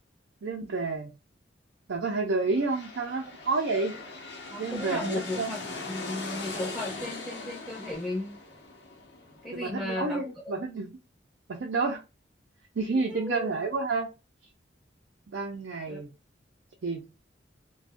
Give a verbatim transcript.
Đêm về, bạn có thể gợi ý không? Sao nó khó vậy? Đêm cũng về là một phần một bộ phận trên trên trên cơ thể mình. Cái gì bạn thích mà nói đóng đi, bạn thích bạn thích nói những cái gì trên cơ thể quá ha. Ban ngày thì